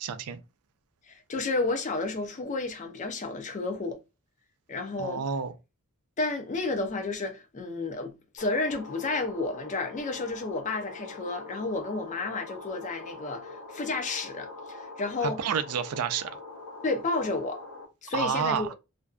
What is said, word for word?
想听。就是我小的时候出过一场比较小的车祸，然后，哦，但那个的话就是，嗯，责任就不在我们这儿。那个时候就是我爸在开车，然后我跟我妈妈就坐在那个副驾驶，然后还抱着你坐副驾驶啊？对，抱着我，所以现在就